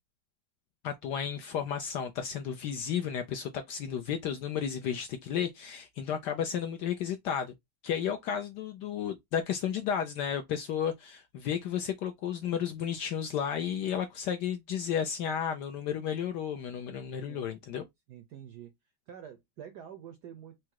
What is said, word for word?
A tua informação está sendo visível, né? A pessoa está conseguindo ver teus números em vez de ter que ler, então acaba sendo muito requisitado. Que aí é o caso do, do- da questão de dados, né? A pessoa vê que você colocou os números bonitinhos lá e ela consegue dizer assim: ah, meu número melhorou, meu número melhorou, entendeu? Entendi. Cara, legal, gostei muito.